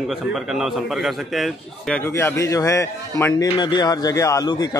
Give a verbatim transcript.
उनको संपर्क करना हो संपर्क कर सकते हैं, क्योंकि अभी जो है मंडी में भी हर जगह आलू की